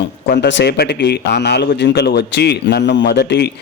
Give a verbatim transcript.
కొంతసేపటికి ఆ నాలుగు జింకలు వచ్చి నన్ను మొదటి